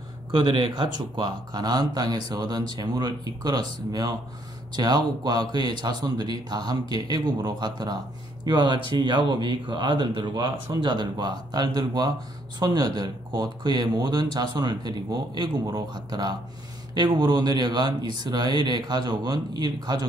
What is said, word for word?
그들의 가축과 가나안 땅에서 얻은 재물을 이끌었으며 제야곱과 그의 자손들이 다 함께 애굽으로 갔더라. 이와 같이 야곱이 그 아들들과 손자들과 딸들과 손녀들 곧 그의 모든 자손을 데리고 애굽으로 갔더라. 애굽으로 내려간 이스라엘의 가족은 이 가족